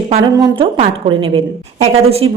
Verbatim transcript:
পালন মন্ত্র পাঠ করে নেবেন। একাদশী